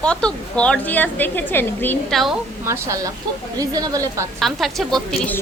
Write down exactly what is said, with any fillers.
কত গর্জিয়াস দেখেছেন, গ্রিনটাও মাশাআল্লাহ খুব রিজনেবলে পাচ্ছে। দাম থাকছে বত্রিশ।